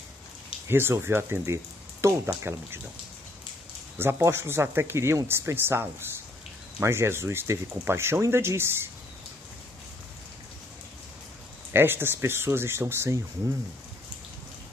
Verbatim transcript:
resolveu atender toda aquela multidão. Os apóstolos até queriam dispensá-los, mas Jesus teve compaixão e ainda disse: estas pessoas estão sem rumo.